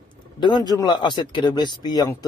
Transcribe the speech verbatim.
Dengan jumlah aset K W S P yang